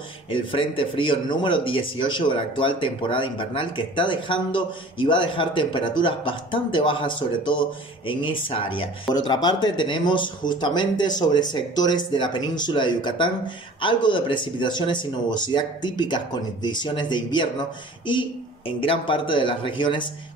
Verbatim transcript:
el frente frío número dieciocho de la actual temporada invernal, que está dejando y va a dejar temperaturas bastante bajas, sobre todo en esa área. Por otra parte, tenemos justamente sobre sectores de la península de Yucatán algo de precipitaciones y nubosidad típicas con condiciones de invierno, y en gran parte de las regiones